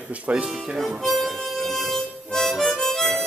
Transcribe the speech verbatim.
Just face the camera.